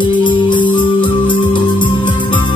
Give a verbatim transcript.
(no speech)